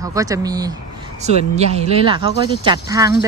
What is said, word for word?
เขาก็จะมีส่วนใหญ่เลยล่ะเขาก็จะจัดทาง